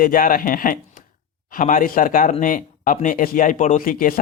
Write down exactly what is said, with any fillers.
जा रहे हैं। हमारी सरकार ने अपने एशियाई पड़ोसी के